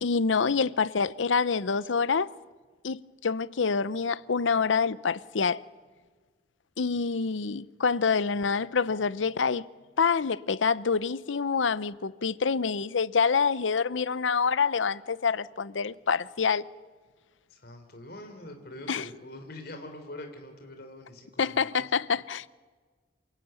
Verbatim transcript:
Y no, y el parcial era de dos horas y yo me quedé dormida una hora del parcial. Y cuando de la nada el profesor llega y ¡pah! Le pega durísimo a mi pupitre y me dice, ya la dejé dormir una hora, levántese a responder el parcial. Santo, y bueno, de perdido te dejó dormir, ya malo fuera que no te hubiera dado ni cinco minutos.